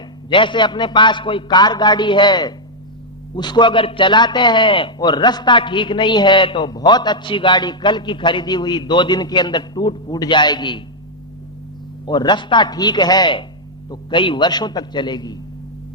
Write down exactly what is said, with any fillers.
जैसे अपने पास कोई कार गाड़ी है, उसको अगर चलाते हैं और रास्ता ठीक नहीं है तो बहुत अच्छी गाड़ी कल की खरीदी हुई दो दिन के अंदर टूट फूट जाएगी, और रास्ता ठीक है तो कई वर्षों तक चलेगी।